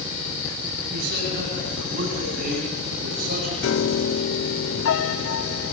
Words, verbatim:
He said that I could work with Dave with such